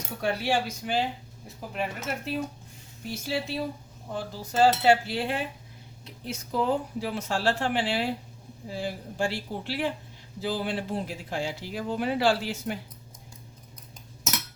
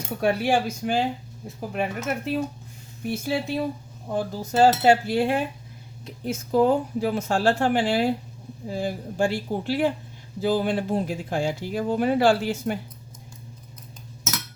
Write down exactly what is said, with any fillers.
तो कर लिया। अब इसमें इसको ब्लेंडर करती हूँ, पीस लेती हूँ। और दूसरा स्टेप ये है कि इसको जो मसाला था मैंने बारीक कूट लिया, जो मैंने भून के दिखाया, ठीक है, वो मैंने डाल दिया इसमें।